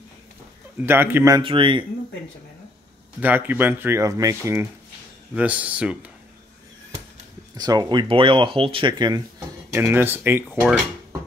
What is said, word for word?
documentary documentary of making this soup. So we boil a whole chicken in this eight quart